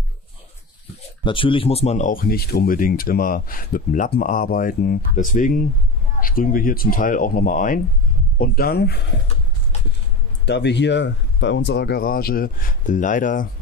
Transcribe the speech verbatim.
Natürlich muss man auch nicht unbedingt immer mit dem Lappen arbeiten. Deswegen sprühen wir hier zum Teil auch nochmal ein. Und dann, da wir hier bei unserer Garage leider